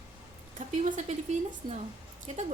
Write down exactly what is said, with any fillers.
Kapi mo sa Pilipinas, no? Kita